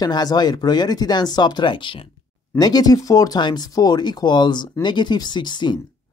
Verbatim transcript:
subtraction has higher priority than subtraction. Negative four times four equals negative sixteen.